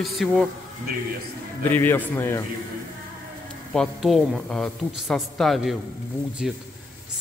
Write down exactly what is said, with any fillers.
всего древесные, древесные. Да. Потом а, тут в составе будет